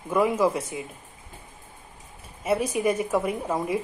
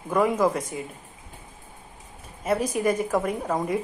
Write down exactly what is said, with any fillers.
growing of a seed. Every seed has a covering around it.